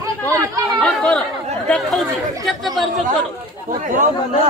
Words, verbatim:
देखो जी केते बार जो करो